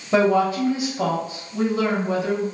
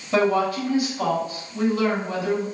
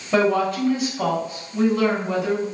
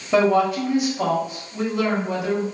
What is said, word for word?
By watching his faults, we learn whether